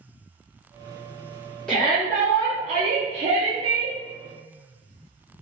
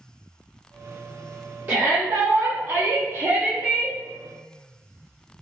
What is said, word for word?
ten dollars? Are you kidding me?